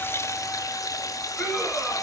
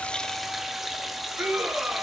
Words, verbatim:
(no speech)